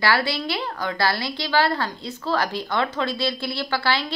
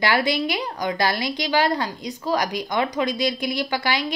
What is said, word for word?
डाल देंगे और डालने के बाद हम इसको अभी और थोड़ी देर के लिए पकाएंगे।